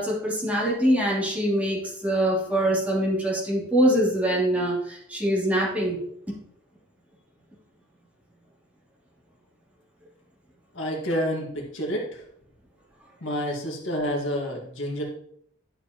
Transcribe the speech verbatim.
of personality, and she makes uh, for some interesting poses when uh, she is napping. I can picture it. My sister has a ginger